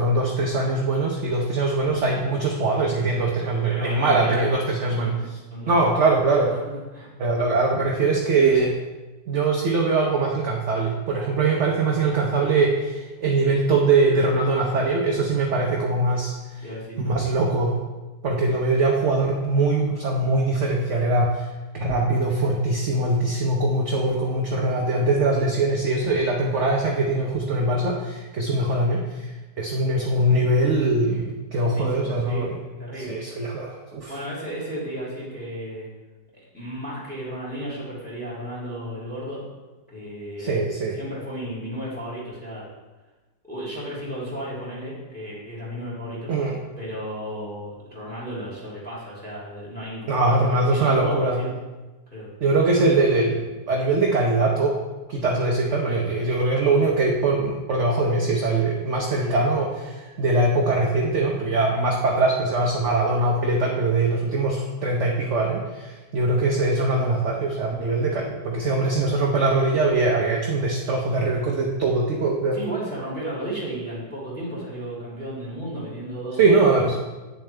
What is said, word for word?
Son dos, tres años buenos y dos, tres años buenos hay muchos jugadores que tienen dos, tres años buenos. Neymar tiene dos, tres años buenos. No, claro, claro. A lo, a lo que me refiero es que yo sí lo veo algo más alcanzable. Por ejemplo, a mí me parece más inalcanzable el nivel top de, de Ronaldo Nazario. Eso sí me parece como más, más loco. Porque lo veo ya un jugador muy, o sea, muy diferencial. Era rápido, fortísimo, altísimo, con mucho gol, con mucho regate. Antes de las lesiones y eso, la temporada esa que tiene justo en el Barça, que es su mejor año, es un, es un nivel que, ojo, sí, o sea, no... Sí, sí, bueno, ese, ese te iba a decir que más que Ronaldinho yo prefería a Ronaldo el Gordo, que sí, sí. siempre fue mi, mi nueve favorito. O sea, yo crecí con Suárez, ponele, que era mi nueve favorito, mm. pero Ronaldo lo sobrepasa. O sea, no hay... No, Ronaldo es una locura. Creo. Yo creo que es el, el, el a nivel de calidad, todo, quitando de ese tema, yo creo que es lo único que hay por, por debajo de Messi, o sea, el más cercano de la época reciente, ¿no? Pero ya más para atrás, que se va a Maradona o Pelé, pero de los últimos treinta y pico años, yo creo que es Ronaldo Nazario, o sea, a nivel de calidad. Porque ese hombre, si no se rompe la rodilla, había, había hecho un destrozo de récords de todo tipo. De... Sí, igual se rompió la rodilla y al poco tiempo salió campeón del mundo metiendo dos. Sí, no,